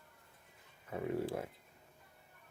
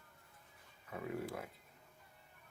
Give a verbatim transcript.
I really like it.